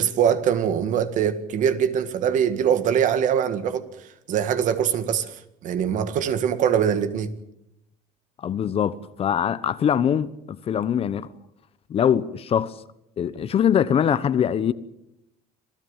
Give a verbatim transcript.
في وقت م... وقت كبير جدا، فده بيديله افضليه عاليه قوي عن اللي بياخد زي حاجه زي كورس مكثف. يعني ما اعتقدش ان في مقارنه بين الاثنين. آه، بالظبط. ففي العموم في العموم يعني لو الشخص، شفت انت كمان لما حد بي-